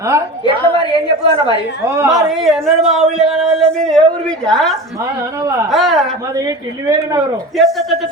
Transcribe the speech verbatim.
ఎట్లా మరి ఏం చెప్పుకున్నా మరి మరి ఎన్నడు మా ఊళ్ళో కానీ మీరు ఏ ఊరు బిడ్డ మా నాన్నవా మాది ఢిల్లీ వేరు నగరం